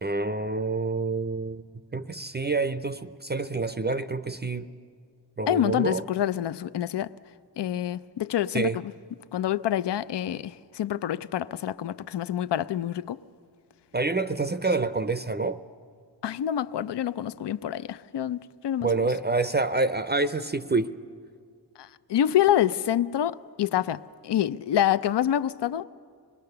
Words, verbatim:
Mm, creo que sí, hay dos sucursales en la ciudad y creo que sí Hay un probé montón de uno. sucursales en la, su- en la ciudad. Eh, de hecho, siempre que Sí. cuando voy para allá, eh, siempre aprovecho para pasar a comer porque se me hace muy barato y muy rico. Hay una que está cerca de la Condesa, ¿no? Ay, no me acuerdo, yo no conozco bien por allá. Yo, yo nomás Bueno, eh, conozco. a esa, a, a- a esa sí fui. Yo fui a la del centro y estaba fea. Y la que más me ha gustado.